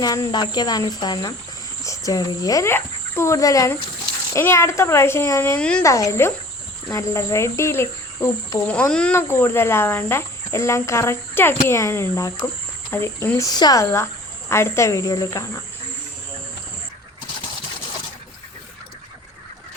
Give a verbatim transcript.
ഞാൻ ഉണ്ടാക്കിയതാണ് ഈ സാധനം. ചെറിയൊരു കൂടുതലാണ്. ഇനി അടുത്ത പ്രാവശ്യം ഞാൻ എന്തായാലും നല്ല റെഡിയിൽ ഉപ്പും ഒന്നും കൂടുതലാവേണ്ട എല്ലാം കറക്റ്റാക്കി ഞാൻ ഉണ്ടാക്കും. അത് ഇൻഷാ അല്ലാഹ് അടുത്ത വീഡിയോയിൽ കാണാം.